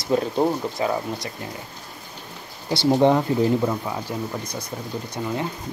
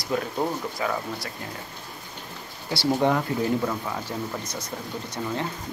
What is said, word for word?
Seperti itu untuk cara mengeceknya ya. Oke, semoga video ini bermanfaat. Jangan lupa di subscribe untuk di channelnya.